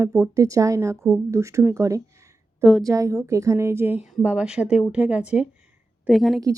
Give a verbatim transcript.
পড়তে চায় না, খুব দুষ্টুমি করে। তো যাই হোক, এখানে যে বাবার সাথে উঠে গেছে। তো এখানে কিছু